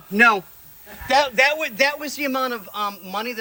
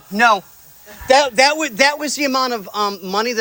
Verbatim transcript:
No. That that was that was the amount of um money that